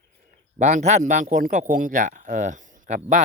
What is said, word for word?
บางท่านบางคนก็คงจะเออกลับบ้าน